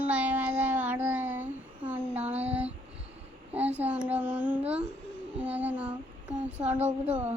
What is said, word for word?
వాడదా ముందు చదువుతూ